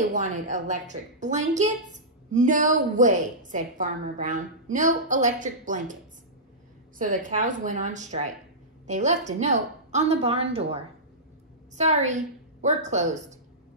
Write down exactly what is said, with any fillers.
They wanted electric blankets. No way, said Farmer Brown. No electric blankets. So the cows went on strike. They left a note on the barn door. Sorry, we're closed.